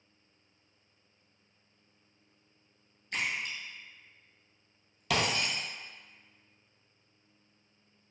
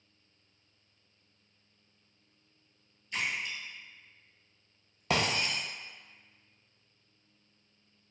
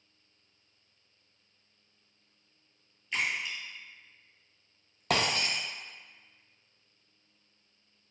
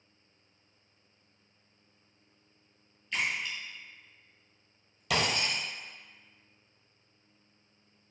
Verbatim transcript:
(no speech)